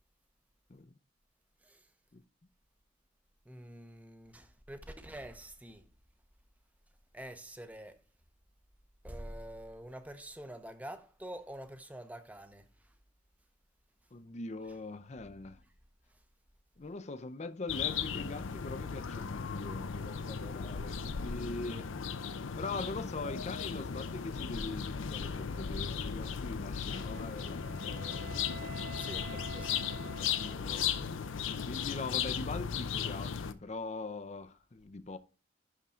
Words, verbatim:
Mm, preferiresti essere eh, una persona da gatto o una persona da cane? Oddio, eh. Non lo so, sono mezzo allergico ai gatti, però mi piacciono di più, mi penso adorare. Quindi... Però non lo so, i cani lo sbatti che ci devi, devi fare per potersi, i gatti li lasci fare, veramente Sì. cattivo, cattivo. Quindi no, vabbè, di base dico gatti, però di po'.